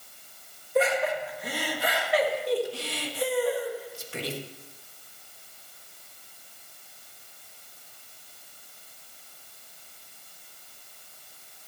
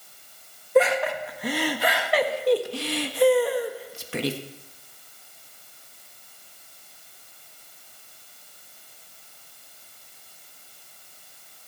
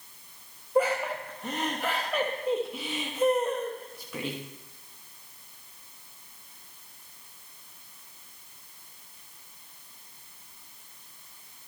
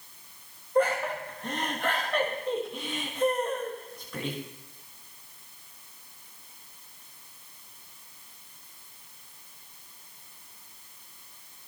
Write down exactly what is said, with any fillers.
It's pretty.